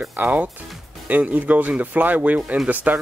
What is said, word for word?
out, and it goes in the flywheel, and the starter